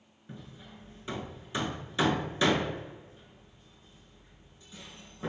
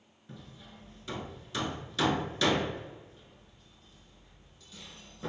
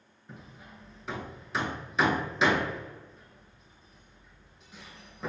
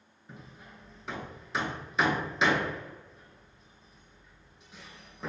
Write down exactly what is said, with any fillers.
(no speech)